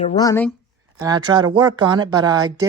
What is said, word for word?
running, and I try to work on it, but I did